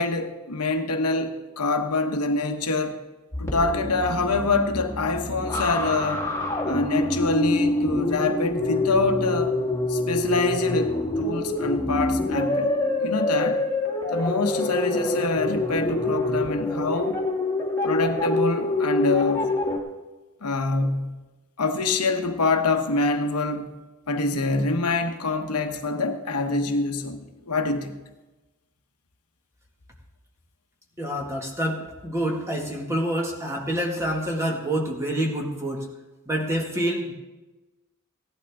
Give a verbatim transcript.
maintenance carbon to the nature to target uh, however to the iPhones are uh, uh, naturally to rapid without uh, specialized tools and parts Apple. You know that the most services uh, repair to program and how predictable and uh, uh, official to part of manual but is uh, remain complex for the average users only. What do you think? Yeah, that's the good. I simple words. Apple and Samsung are both very good phones, but they feel